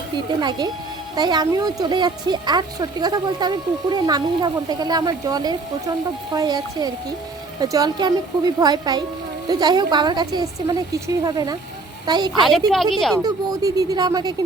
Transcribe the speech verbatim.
দিতে লাগে, তাই আমিও চলে যাচ্ছি। আর সত্যি কথা বলতে আমি পুকুরে নামিই না, বলতে গেলে আমার জলের প্রচণ্ড ভয় আছে আর কি, জলকে আমি খুবই ভয় পাই। তো যাই হোক বাবার কাছে এসছে মানে কিছুই হবে না, তাই এখানে কিন্তু বৌদি দিদিরা আমাকে